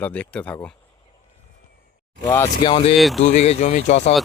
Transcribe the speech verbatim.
দেখতে থাকো। তো আজকে আমাদের দু বিঘে জমি চষা